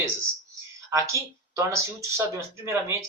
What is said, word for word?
Aqui torna-se útil sabermos, primeiramente,